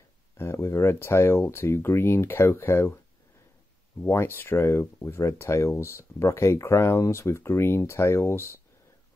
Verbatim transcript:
uh, with a red tail to green cocoa, white strobe with red tails, brocade crowns with green tails,